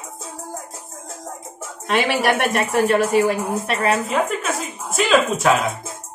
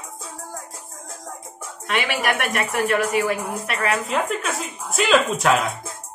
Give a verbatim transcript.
A mí me encanta Jackson, yo lo sigo en Instagram. Fíjate que sí, sí lo escuchara.